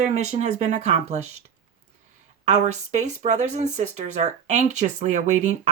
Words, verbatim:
Their mission has been accomplished. Our space brothers and sisters are anxiously awaiting